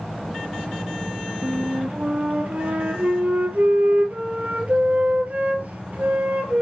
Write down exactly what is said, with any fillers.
(no speech)